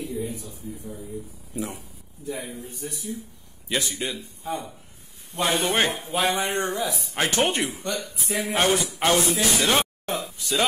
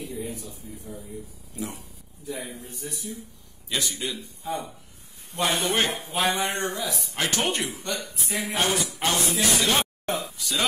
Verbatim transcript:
Take your hands off me if I were you. No. Did I resist you? Yes, you did. How? Why? Why, why am I under arrest? I told you. But stand me up. I was. I was. Stand sit up. up. Sit up.